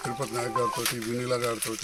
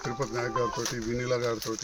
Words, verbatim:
తిరుపతి నాయక్ గారితో, వినీలా గారితో